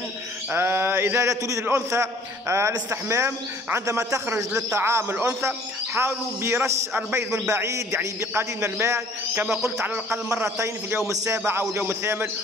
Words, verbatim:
إذا لا تريد الأنثى الاستحمام عندما تخرج للطعام الأنثى حاولوا برش البيض من بعيد، يعني بقليل من الماء كما قلت على الأقل مرتين في اليوم السابع أو اليوم الثامن.